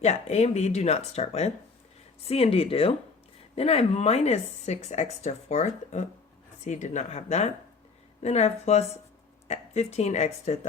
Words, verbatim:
Yeah, A and B do not start with. C and D do. Then I have minus six x to the fourth. Oh, C did not have that. Then I have plus fifteen x to the